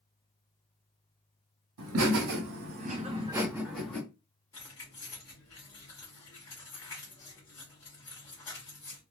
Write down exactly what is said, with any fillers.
(no speech)